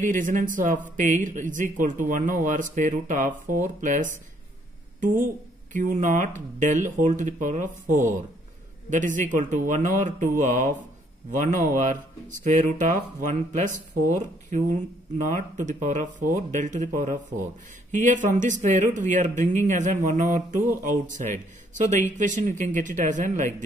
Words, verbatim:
resonance of pair is equal to one over square root of four plus two q naught del whole to the power of four. That is equal to one over two of one over square root of one plus four q naught to the power of four del to the power of four. Here from this square root we are bringing as an one over two outside. So the equation you can get it as an like this.